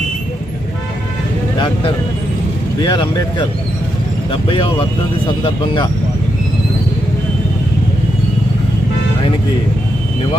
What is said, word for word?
doctor BR Ambedkar డెబ్బైవ వర్ధంతి సందర్భంగా ఆయనకి